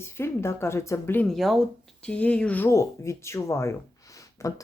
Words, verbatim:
Фільм, да, кажеться, блін, я от тією жо відчуваю. От